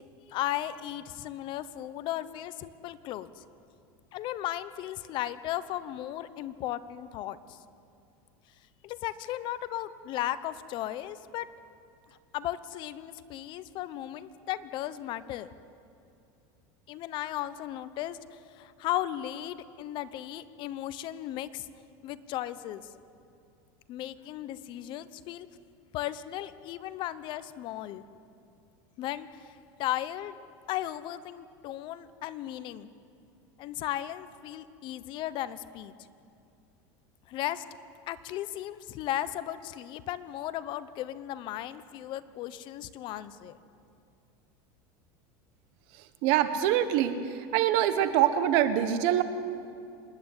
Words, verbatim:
I eat similar food or wear simple clothes. And my mind feels lighter for more important thoughts. It is actually not about lack of choice, but about saving space for moments that does matter. Even I also noticed how late in the day emotion mix with choices, making decisions feel personal even when they are small. When tired, I overthink tone and meaning, and silence feels easier than speech. Rest actually seems less about sleep and more about giving the mind fewer questions to answer. Yeah, absolutely. And you know, if I talk about the digital